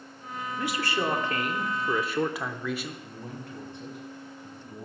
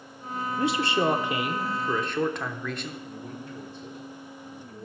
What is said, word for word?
Mister Shaw came for a short time recently.